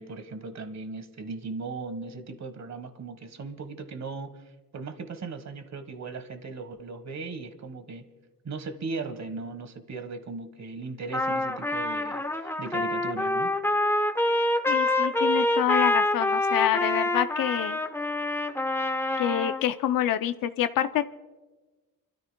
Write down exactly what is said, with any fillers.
por ejemplo, también este Digimon, ese tipo de programas como que son un poquito que no, por más que pasen los años, creo que igual la gente los, los ve y es como que no se pierde, ¿no? No se pierde como que el interés en ese tipo de, de caricaturas, ¿no? Sí, sí, tienes toda la razón, o sea, de verdad que que que es como lo dices, y aparte